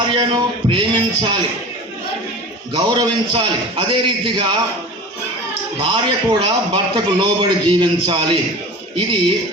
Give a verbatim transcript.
భార్యను ప్రేమించాలి, గౌరవించాలి. అదే రీతిగా భార్య కూడా భర్తకు లోబడి జీవించాలి. ఇది